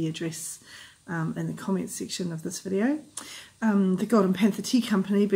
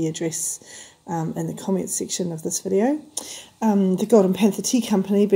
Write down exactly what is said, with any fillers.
the address um, in the comments section of this video. Um, the Golden Panther Tea Company